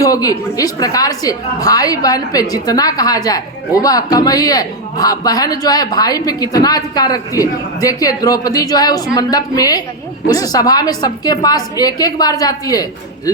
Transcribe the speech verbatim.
होगी। इस प्रकार से भाई बहन पे जितना कहा जाए वो वह कम ही है। बहन जो है भाई पे कितना अधिकार रखती है। देखिए द्रौपदी जो है उस मंडप में, उस सभा में सबके पास एक एक बार जाती है।